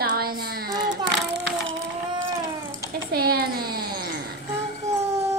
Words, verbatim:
Rồi nè. Cái xe nè.